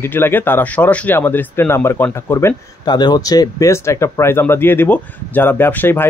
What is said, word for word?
Detail লাগে তারা সরাসরি আমাদের স্ক্রিন নাম্বার কন্ট্যাক্ট করবেন। তাদের হচ্ছে বেস্ট একটা প্রাইস আমরা দিয়ে দিব। যারা ব্যবসায়ী ভাই